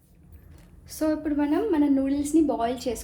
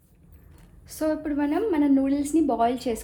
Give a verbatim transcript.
So ఇప్పుడు మనం మన నూడిల్స్ని బాయిల్ చేసుకుందాం.